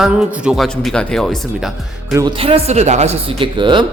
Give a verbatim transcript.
구조가 준비가 되어 있습니다. 그리고 테라스를 나가실 수 있게끔